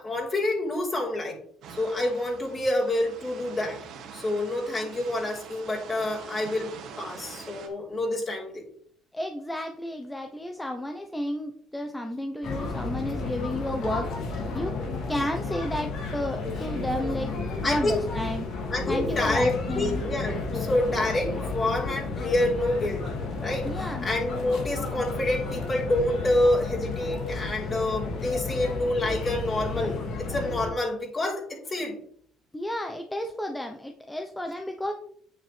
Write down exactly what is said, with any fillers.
confident no sound like. So I want to be able to do that. So no thank you for asking, but uh, I will pass. So no this time thing. Exactly, exactly. If someone is saying the something to you, someone is giving you a work, you can say that uh, to them like, I not this think time. I Thank think you for directly, asking. yeah. So direct, warm and clear, no guilt, right? Yeah, And notice confident people don't uh, hesitate, and uh, they say no like a normal. It's a normal because it's it. yeah, it is for them. It is for them because